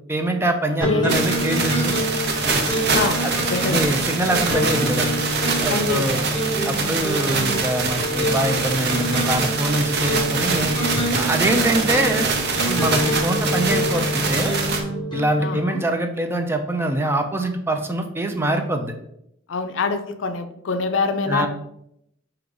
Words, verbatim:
Payment आप banyak bukan lebih kredit. Signal akan banyak juga. అప్పుడు bye మన phone నుంచి చేసుకొని అదేంటంటే మనం ఫోన్లో పని చేయకపోతే ఇలాంటి పేమెంట్ జరగట్లేదు అని చెప్పగానే ఆపోజిట్ పర్సన్ ఫేస్ మారిపోద్ది. అవును. ఆడ కొనే కొనే బేరమేనా?